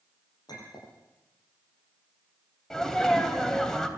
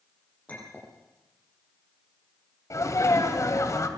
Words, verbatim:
(no speech)